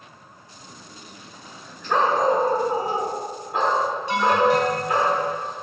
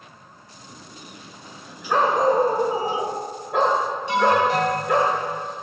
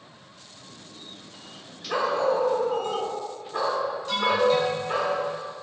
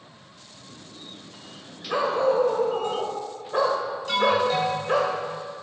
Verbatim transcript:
(no speech)